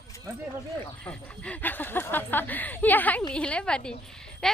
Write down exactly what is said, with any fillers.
มาพี่มาพี่ย่างหนีเลยบัดดิ